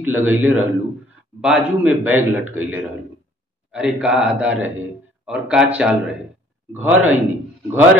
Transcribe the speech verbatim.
लगैले रहलू, बाजू में बैग लटकैले रहलू। अरे का अदा रहे और का चाल रहे। घर आईनी घर